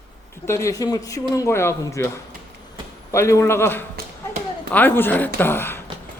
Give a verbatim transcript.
뒷다리에 힘을 키우는 거야, 공주야. 빨리 올라가. 아이고, 잘했다.